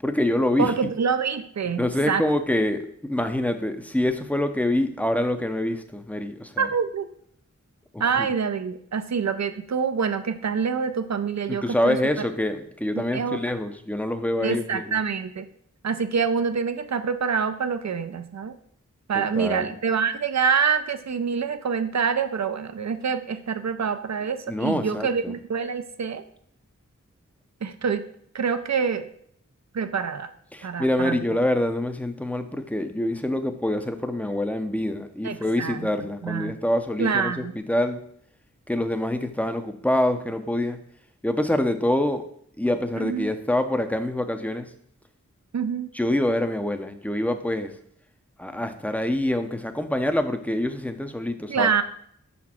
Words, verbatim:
porque yo lo Porque vi. tú lo viste, Entonces es exacto. como que, imagínate, si eso fue lo que vi, ahora lo que no he visto, Mary. O sea, Ay, David, así, lo que tú, bueno, que estás lejos de tu familia, y yo tú que estoy sabes súper eso, que, que yo también estoy lejos. lejos, yo no los veo a ellos. y- Exactamente. Así que uno tiene que estar preparado para lo que venga, ¿sabes? Para, mira, Total. te van a llegar que si miles de comentarios, pero bueno, tienes que estar preparado para eso. No, Y yo que vi exacto. escuela y sé, estoy, creo que preparada para, Mira, para Mary, yo la todo. verdad no me siento mal porque yo hice lo que podía hacer por mi abuela en vida y fue Exacto. visitarla cuando ella Claro. estaba solita en ese Claro. hospital, que los demás y que estaban ocupados, que no podían. Yo a pesar de todo y a pesar de que ya Ujú, estaba por acá en mis vacaciones, ujú. yo iba a ver a mi abuela, yo iba pues a, a estar ahí, aunque sea acompañarla porque ellos se sienten solitos, ¿sabes? Claro.